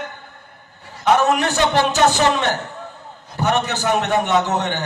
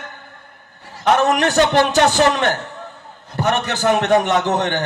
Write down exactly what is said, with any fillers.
और उन्नीस सौ पचास सन में भारत के संविधान लागू हो रहे